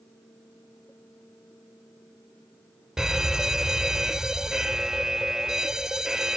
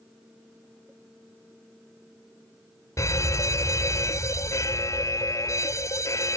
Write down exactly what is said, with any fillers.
(no speech)